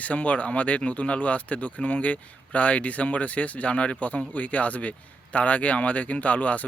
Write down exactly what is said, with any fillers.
December আমাদের নতুন আলু আসতে দক্ষিণবঙ্গে প্রায় ডিসেম্বরের শেষ জানুয়ারির প্রথম উইকে আসবে। তার আগে আমাদের কিন্তু আলু আসবে।